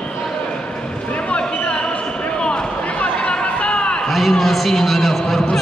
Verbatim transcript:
Один на синий нога в корпус.